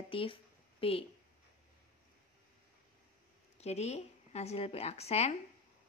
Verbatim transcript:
negatif P. Jadi hasil P aksen